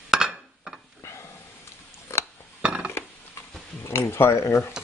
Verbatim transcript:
Let me tie it here.